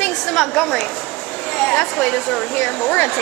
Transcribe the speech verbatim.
St. Montgomery. Yeah. That's what it is over here, but we're gonna take